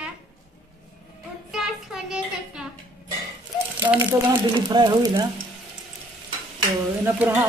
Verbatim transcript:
तो delete fry होईल ना तो एना पुरा